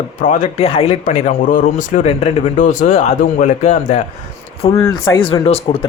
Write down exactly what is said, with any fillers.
ப்ராஜெக்டே highlight பண்ணிடுறாங்க. ஒரு ஒரு ரூம்ஸ்லையும் ரெண்டு ரெண்டு விண்டோஸு, அது உங்களுக்கு அந்த ஃபுல் சைஸ் விண்டோஸ் கொடுத்துருக்காங்க.